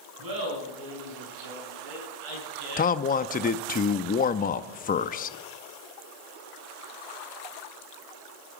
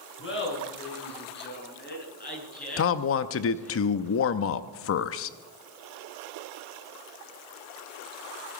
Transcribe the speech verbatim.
Well, ladies and gentlemen, I guess... Tom wanted it to warm up first.